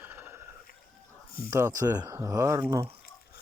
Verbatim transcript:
Да, це гарно.